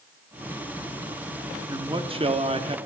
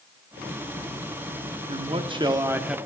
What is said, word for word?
And what shall I have?